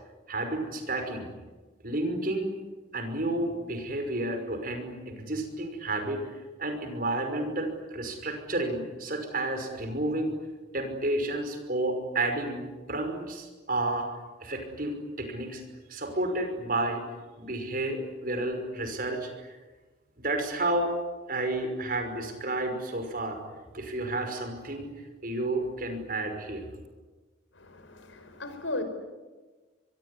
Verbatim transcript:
Habit stacking, linking a new behavior to an existing habit, and environmental restructuring, such as removing temptations or adding prompts, are effective techniques supported by behavioral research. That's how I have described so far. If you have something you can add here. Of course,